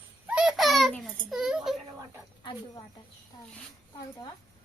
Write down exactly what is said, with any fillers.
water water అద్దు water తాగుతావా